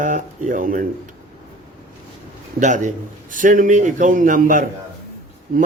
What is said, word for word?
Moment. Daddy, send me account number.